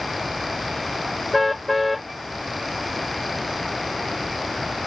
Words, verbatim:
(no speech)